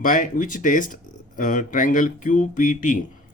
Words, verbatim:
By which test uh, triangle Q P T